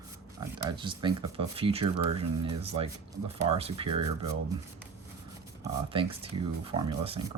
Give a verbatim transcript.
I, I just think that the future version is like the far superior build, uh, thanks to Formula Synchro.